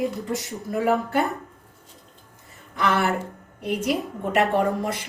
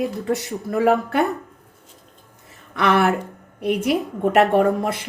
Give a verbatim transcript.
দুটো শুকনো লঙ্কা আর এই যে গোটা গরম মশলা